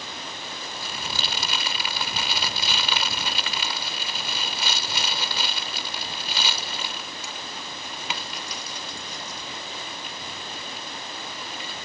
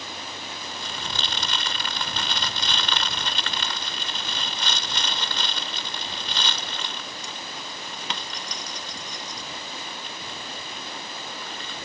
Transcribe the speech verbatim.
(no speech)